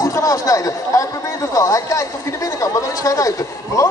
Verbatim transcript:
goed van afsnijden. Hij probeert het wel. Hij kijkt of hij er binnen kan, maar er is geen ruimte.